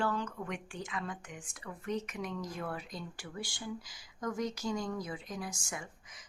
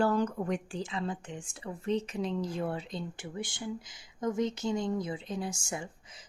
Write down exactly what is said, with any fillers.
along with the amethyst, awakening your intuition, awakening your inner self,